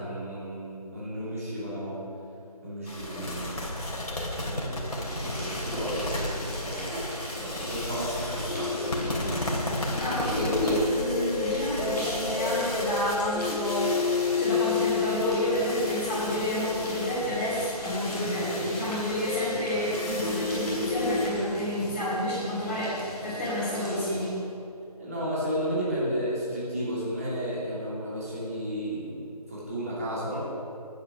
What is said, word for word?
non, non, non riuscivano, non riuscivano eh, a farci gol e questo, questo qua è stato difficile. Ah, ok, quindi diciamo che è anche da quando da quando siamo entrato io e pensavo di vedere molti studenti adesso, diciamo di vedere sempre più iniziare perché non iniziato, invece quando magari per te non è stato così. No, ma secondo me dipende, è soggettivo, secondo me è una, una questione di fortuna, caso, no?